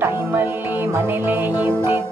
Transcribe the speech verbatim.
ಟೈಮಲ್ಲಿ ಮನೇಲೇ ಇದ್ದಿದ್ದು